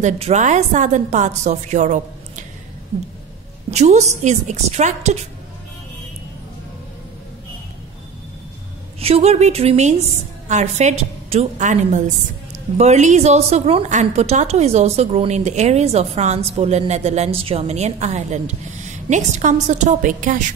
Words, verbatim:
the drier southern parts of Europe. Juice is extracted. Sugar beet remains are fed to animals. Barley is also grown, and potato is also grown in the areas of France, Poland, Netherlands, Germany and Ireland. Next comes the topic cash